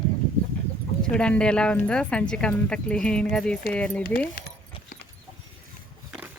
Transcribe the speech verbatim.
చూడండి ఎలా ఉందో, సంచికి అంత క్లీన్గా తీసేయాలి ఇది.